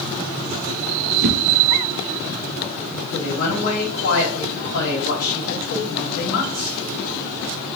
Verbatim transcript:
They went away quietly to play what she had told them they must.